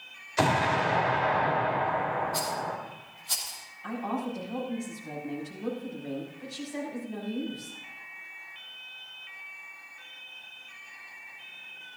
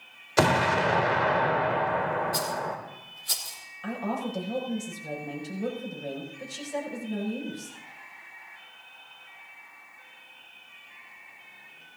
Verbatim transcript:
I offered to help Missus Redwing to look for the ring, but she said it was no use.